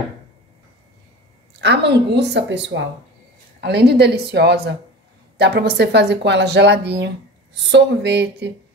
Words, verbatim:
A manguça, pessoal, além de deliciosa, dá pra você fazer com ela geladinho, sorvete,